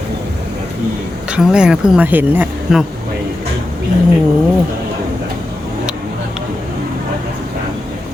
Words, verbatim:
ครั้งแรกนะเพิ่งมาเห็นเนี่ยเนาะโอ้โห